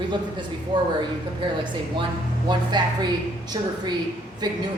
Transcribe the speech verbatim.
We looked at this before where you compare, like, say, one one fat-free, sugar-free fig Newton